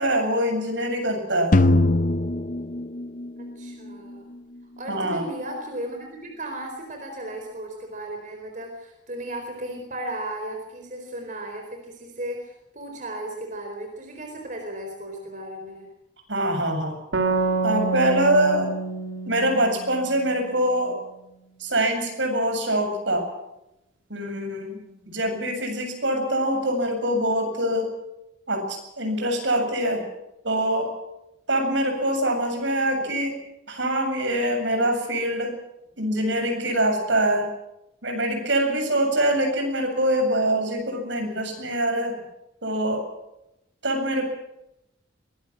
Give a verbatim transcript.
वो इंजीनियरिंग ही करता है। अच्छा। और तूने हाँ। लिया क्यों है, मतलब तुझे कहाँ से पता चला इस कोर्स के बारे में? मतलब तूने या फिर कहीं पढ़ा या फिर किसी से सुना या फिर किसी से पूछा इसके बारे में? तुझे कैसे पता चला इस कोर्स के बारे में? हाँ हाँ हाँ। हाँ, पहला मेरा बचपन से मेरे को साइंस पे बहुत शौक था। हम्म, जब भी फिजिक्स पढ़ता हूँ तो मेरे को बहुत अच्छा इंटरेस्ट आती है। तो तब मेरे को समझ में आया कि हाँ, ये मेरा फील्ड इंजीनियरिंग की रास्ता है। मैं मेडिकल भी सोचा है, लेकिन मेरे को ये बायोलॉजी पर उतना इंटरेस्ट नहीं आ रहा है। तो तब मेरे